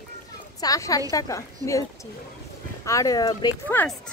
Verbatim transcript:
চা ষাট টাকা আর ব্রেকফাস্ট